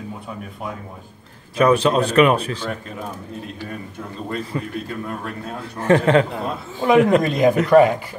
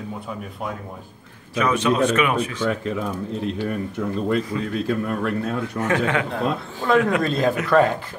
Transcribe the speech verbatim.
more time you're fighting wise. Joe, I was, I was going to ask you. Crack at um, Eddie Hearn during the week. Will you be giving him a ring now to try and take the fight? Well, I didn't really have a crack.